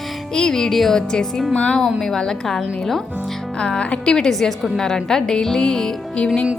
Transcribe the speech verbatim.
ఈ వీడియో వచ్చేసి మా మమ్మీ వాళ్ళ కాలనీలో యాక్టివిటీస్ చేసుకుంటున్నారంట. Daily evening